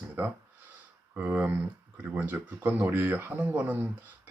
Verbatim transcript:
있습니다. 그, 그리고 이제 불꽃놀이 하는 거는